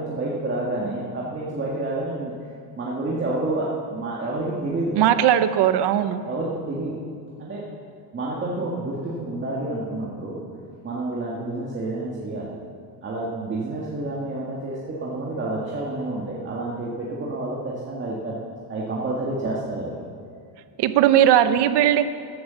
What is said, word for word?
నుంచి బయటికి రాగానే అక్కడి నుంచి బయటికి రాగానే మన గురించి ఎవరు మా ఎవరికి తెలియదు. మాట్లాడుకోరు. అవును. ఎవరికి తెలియదు. అంటే మనకంటూ ఒక గుర్తింపు ఉండాలి అనుకున్నప్పుడు మనం ఇలాంటి బిజినెస్ ఏదైనా చేయాలి. అలా బిజినెస్లు కానీ ఏమైనా చేస్తే కొంతమందికి ఆ లక్ష్యాలు అనేవి ఉంటాయి. అలాంటివి పెట్టుకున్న వాళ్ళు ఖచ్చితంగా అవి అవి కంపల్సరీ చేస్తారు. ఇప్పుడు మీరు ఆ రీబిల్డింగ్